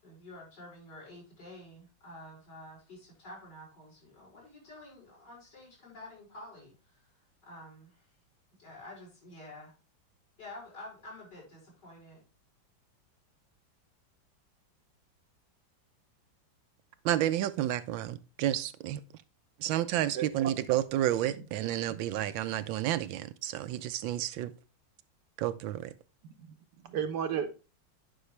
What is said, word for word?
if you're observing your eighth day of uh, Feast of Tabernacles, you know, what are you doing on stage combating Polly? Um, yeah, I just, yeah, yeah, I, I, I'm a bit disappointed. My baby, he'll come back around. Just sometimes people need to go through it, and then they'll be like, I'm not doing that again. So he just needs to go through it. Hey, Mother,